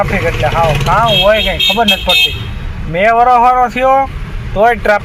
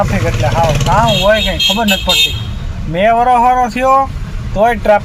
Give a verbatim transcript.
Traffic એટલે હાવ કામ હોય કંઈ ખબર નથી પડતી. મેં વરો વરો થયો તોય ટ્રાફિક